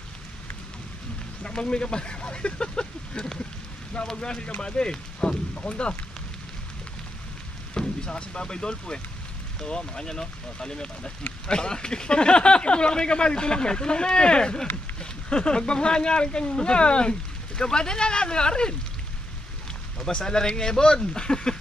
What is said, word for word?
Nakapag-make up ba? Nakapag-message ka ba de? Ah, pakunda. Hindi sa kasi babay Dolpo eh. Ito o, makanya no? O, tali mo yung pandan. Ito lang may kabady, ito lang may, ito lang may! Magbabahan niya rin kanyan yan! Kabady na lalo ka rin! Babasa na rin Ebon!